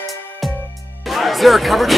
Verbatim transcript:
Is there a cover?